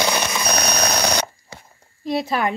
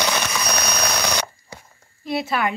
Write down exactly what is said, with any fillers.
Yeterli.